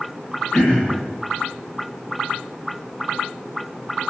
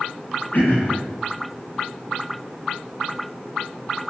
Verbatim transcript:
(no speech)